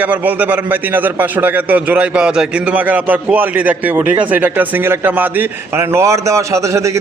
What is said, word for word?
আবার বলতে পারেন ভাই তিন হাজার পাঁচশো টাকায় তো জোড়াই পাওয়া যায়, কিন্তু মাগার আপনার কোয়ালিটি দেখতে হবে, ঠিক আছে। এটা একটা সিঙ্গেল একটা মাদি, মানে নর দেওয়ার সাথে সাথে